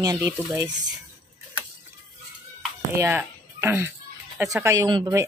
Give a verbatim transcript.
yan dito guys. Kaya at saka yung